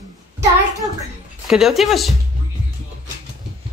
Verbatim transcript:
Къде отиваш?